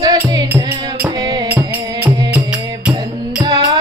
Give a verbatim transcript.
गलिन में